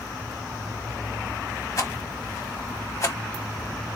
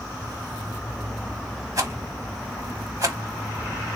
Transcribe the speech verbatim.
(no speech)